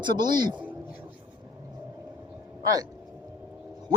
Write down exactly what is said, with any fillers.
to believe. Right.